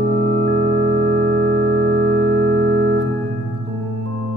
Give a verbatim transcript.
(no speech)